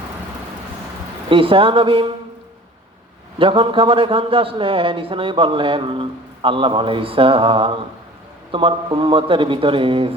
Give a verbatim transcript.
ঈসা নবী যখন খাবারের খানজা আসলেন, ঈসা নবী বললেন, আল্লাহ বলে, ঈসা তোমার উম্মতের ভিতরে